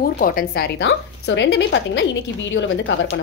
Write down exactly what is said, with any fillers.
பூர் cotton saree தான். So ரெண்டுமே பார்த்தீங்கன்னா இன்னைக்கு வீடியோவில் வந்து கவர் பண்ண